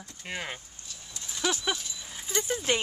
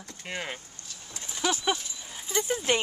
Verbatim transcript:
Yeah. This is dangerous.